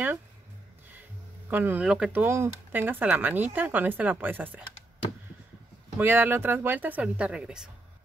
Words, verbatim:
Con lo que tú tengas a la manita, con este la puedes hacer. Voy a darle otras vueltas y ahorita regreso.